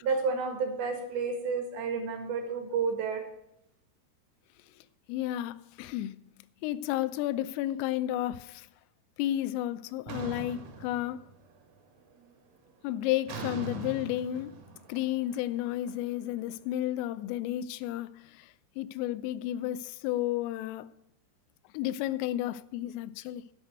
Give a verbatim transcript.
That's one of the best places I remember to go there. Yeah, it's also a different kind of peace, also, uh, like uh, a break from the building, screens, and noises, and the smell of the nature. It will be give us so uh, different kind of peace actually.